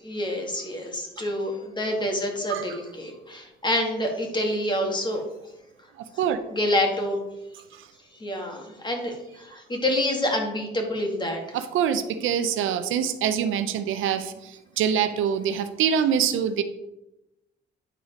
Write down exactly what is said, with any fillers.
Yes, yes. To the desserts are delicate, and Italy also Of course. gelato. Yeah, and Italy is unbeatable in that. Of course, because uh, since, as you mentioned, they have gelato, they have tiramisu,